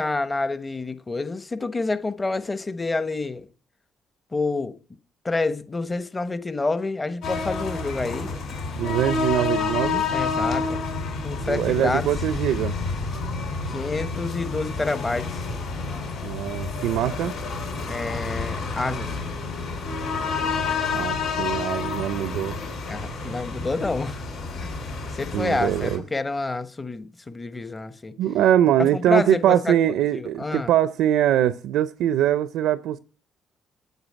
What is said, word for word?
na, na área de, de coisas. Se tu quiser comprar um S S D ali por treze duzentos e noventa e nove, a gente pode fazer um jogo aí. duzentos e noventa e nove? Exato. Um frete Ele grátis. É de quantos gigas? quinhentos e doze terabytes. Ah, que marca? É... Asus. Ah, sim, não mudou. Ah, não mudou não. Sempre foi Asus, é porque era uma sub, subdivisão assim. É, mano, um então tipo assim, é, tipo ah. assim, é, se Deus quiser, você vai pros